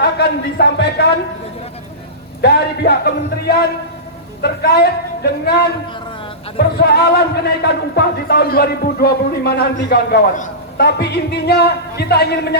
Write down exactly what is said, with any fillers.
akan disampaikan dari pihak kementerian terkait dengan persoalan kenaikan upah di tahun dua ribu dua puluh lima nanti, kawan-kawan. Tapi intinya kita ingin menyampaikan